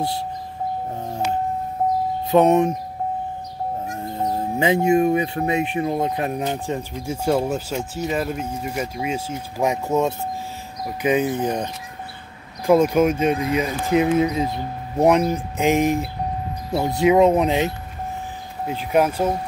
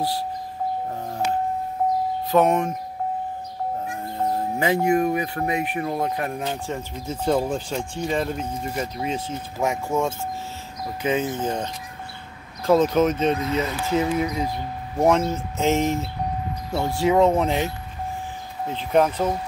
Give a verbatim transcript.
uh, phone, uh, menu information, all that kind of nonsense. We did sell the left side seat out of it. You do got the rear seats, black cloth. Okay, uh, color code there. The uh, interior is one A, no, zero one A. Here's your console.